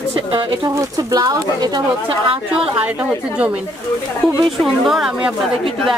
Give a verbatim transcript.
এটা হচ্ছে ব্লাউজ, এটা হচ্ছে আঁচল আর এটা হচ্ছে জমিন। খুবই সুন্দর, আমি আপনাদেরকে একটু